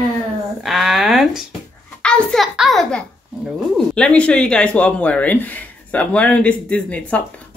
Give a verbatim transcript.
And also Oliver. Ooh. Let me show you guys what I'm wearing. So I'm wearing this Disney top